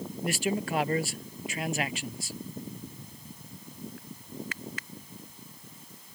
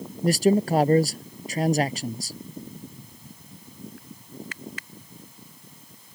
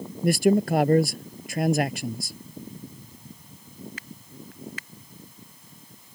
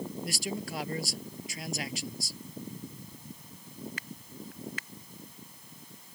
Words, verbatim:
Mister Macabre's transactions.